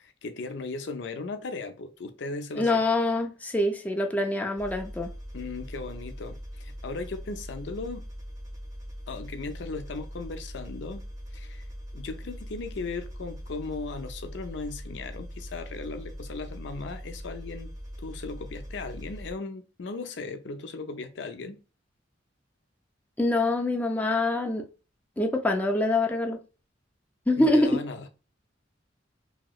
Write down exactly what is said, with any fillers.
Qué tierno, y eso no era una tarea, pues, ustedes se lo hacían. No, sí, sí, lo planeábamos las dos. Mm, qué bonito. Ahora yo pensándolo, aunque mientras lo estamos conversando, yo creo que tiene que ver con cómo a nosotros nos enseñaron quizás a regalarle cosas a las mamás. Eso a alguien, tú se lo copiaste a alguien. Es un- no lo sé, pero tú se lo copiaste a alguien. No, mi mamá, mi papá no le daba regalo. No le daba nada.